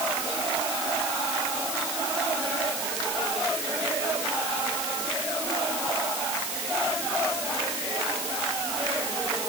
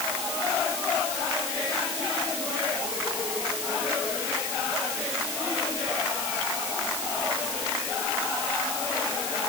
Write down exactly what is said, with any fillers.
(no speech)